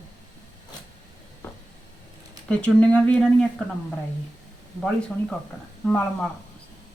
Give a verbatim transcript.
ਤੇ ਚੁੰਨੀਆਂ ਵੀ ਇਹਨਾਂ ਦੀਆਂ ਇੱਕ ਨੰਬਰ ਹੈ ਜੀ, ਬਾਹਲੀ ਸੋਹਣੀ ਕਾਟਨ, ਮਲ ਮਲ